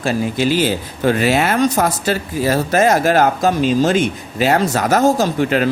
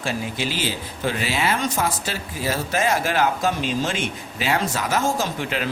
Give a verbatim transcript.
करने के लिए। तो रैम फास्टर होता है अगर आपका मेमोरी रैम ज़्यादा हो कंप्यूटर में